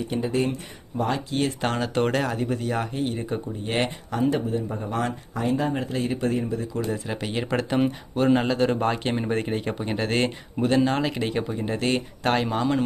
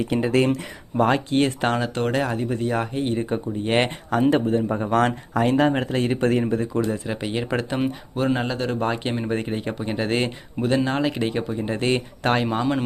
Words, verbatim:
இருக்கின்றது. வாக்கிய ஸ்தானத்தோட அதிபதியாக இருக்கக்கூடிய அந்த புதன் பகவான் ஐந்தாம் இடத்துல இருப்பது என்பது கூடுதல் சிறப்பை ஏற்படுத்தும். ஒரு நல்லதொரு பாக்கியம் என்பது கிடைக்கப் போகின்றது. புதன் நாள கிடைக்கப் போகின்றது. தாய் மாமன்